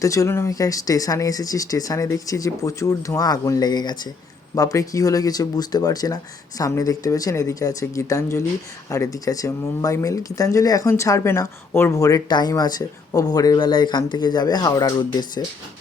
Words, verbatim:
তো চলুন আমি স্টেশনে এসেছি। স্টেশনে দেখছি যে প্রচুর ধোঁয়া, আগুন লেগে গেছে। বাপরে কী হলো কিছু বুঝতে পারছি না। সামনে দেখতে পেয়েছেন এদিকে আছে গীতাঞ্জলি আর এদিকে আছে মুম্বাই মেল। গীতাঞ্জলি এখন ছাড়বে না, ওর ভোরের টাইম আছে, ও ভোরের বেলা এখান থেকে যাবে হাওড়ার উদ্দেশ্যে।